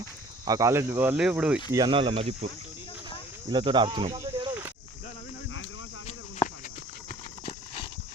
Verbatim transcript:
ఆ కాలేజ్ వాళ్ళు ఇప్పుడు ఈ అన్న వాళ్ళ మజిప్పు వీళ్ళతో ఆడుతున్నాం.